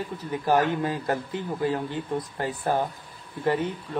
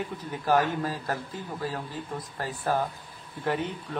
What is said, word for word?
कुछ दिखाई मैं गलती हो गई होंगी तो उस पैसा गरीब